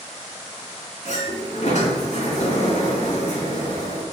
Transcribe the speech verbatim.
(no speech)